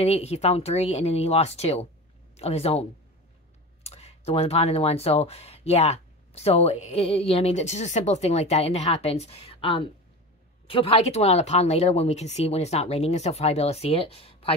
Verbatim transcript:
He found three, and then he lost two of his own. The one pond and the one. So, yeah. So, it, you know what I mean? It's just a simple thing like that, and it happens. Um, he'll probably get the one out of the pond later when we can see, when it's not raining and stuff. Probably be able to see it. Probably